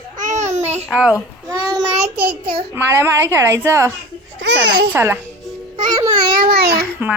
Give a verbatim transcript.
हो माळे माळे खेळायचं. चला चला.